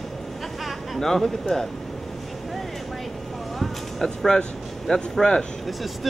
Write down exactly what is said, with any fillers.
No. Look at that. That's fresh. That's fresh. This is still